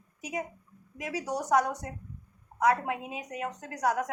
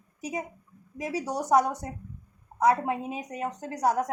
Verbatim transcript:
ठीक है, मे भी दो सालों से, आठ महीने से या उससे भी ज़्यादा